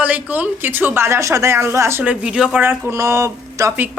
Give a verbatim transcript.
আসসালামাইকুম। কিছু বাজার সদাই আনলো, আসলে ভিডিও করার কোনো টপিক